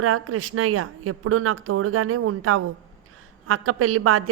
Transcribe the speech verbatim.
రా కృష్ణయ్య, ఎప్పుడు నాకు తోడుగానే ఉంటావు. అక్క పెళ్లి బాధ్యత